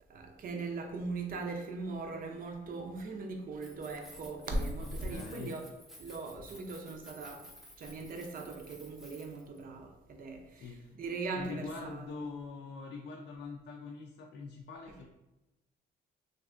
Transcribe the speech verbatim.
che nella comunità del film horror è molto un film di culto, ecco, è molto carino, quindi ho, l'ho, subito sono stata, cioè mi è interessato perché comunque lei è molto brava ed è, sì. direi anche riguardo, verso... riguardo all'antagonista principale che